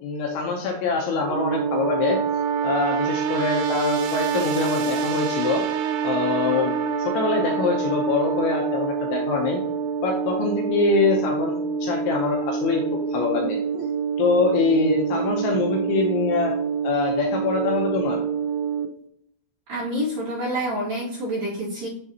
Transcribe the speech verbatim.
সালমান শাহকে আসলে আমার অনেক ভালো লাগে, বিশেষ করে তার কয়েকটা মুভি আমার দেখা হয়েছিল। ছোটবেলায় দেখা হয়েছিল, বড় হয়ে আর তেমন একটা দেখা নেই, বাট তখন থেকে সালমান শাহকে আমার আসলেই খুব ভালো লাগে। তো এই সালমান শাহ মুভি কি দেখা পড়া তাহলে তোমার? আমি ছোটবেলায় অনেক ছবি দেখেছি।